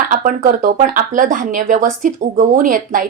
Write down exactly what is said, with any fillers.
आपण करतो पण आपलं धान्य व्यवस्थित उगवून येत नाही.